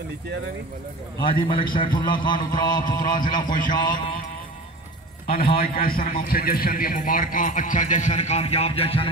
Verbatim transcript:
हाजी मलिक सैफुल्लाह खान उतरा पुतरा जिला पोशाक अलहाज कैसर ममसे जश्न दिया मुबारक अच्छा जश्न कामयाब जश्न।